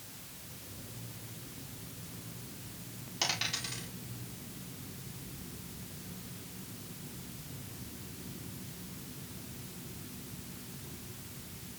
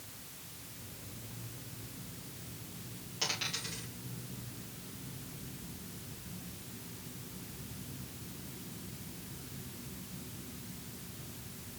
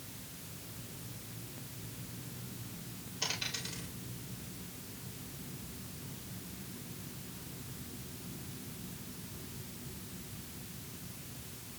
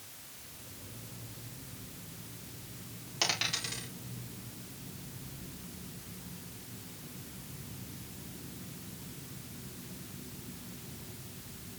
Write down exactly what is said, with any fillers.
(no speech)